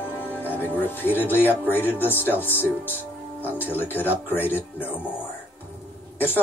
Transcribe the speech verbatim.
having repeatedly upgraded the stealth suit until it could upgrade it no more.